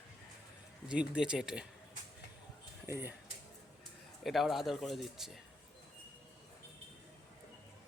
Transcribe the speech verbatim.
জিভ দিয়ে চেটে, এই যে এটা আবার আদর করে দিচ্ছে।